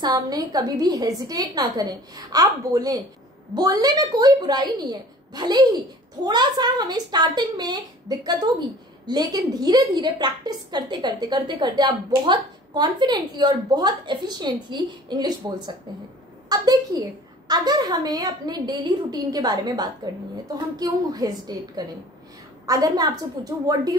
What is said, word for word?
सामने कभी भी हेजिटेट ना करें, आप बोलें। बोलने में कोई बुराई नहीं है, भले ही थोड़ा सा हमें स्टार्टिंग में दिक्कत होगी, लेकिन धीरे धीरे प्रैक्टिस करते करते करते करते आप बहुत कॉन्फिडेंटली और बहुत एफिशिएंटली इंग्लिश बोल सकते हैं। अब देखिए, अगर हमें अपने डेली रूटीन के बारे में बात करनी है तो हम क्यों हेजिटेट करें। अगर मैं आपसे पूछूं व्हाट डू